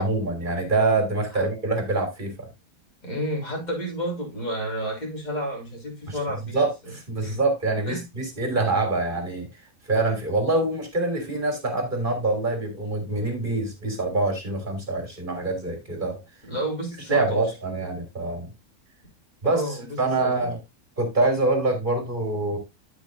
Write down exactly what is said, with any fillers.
عموما يعني ده دماغ تقريبا كل واحد بيلعب فيفا. امم حتى بيس برضه ما- اكيد مش هلعب، مش هسيب فيفا مش والعب بالظبط. بيس. بالظبط يعني بيس بيس ايه اللي هلعبها يعني. فعلا في والله، والمشكله ان في ناس لحد النهارده والله بيبقوا مدمنين بيس بيس اربعة وعشرين و25 وحاجات زي كده. لو بيس مش لعبه تسعتاشر. اصلا يعني ف بس اه بيس فانا تسعتاشر. كنت عايز اقول لك برضو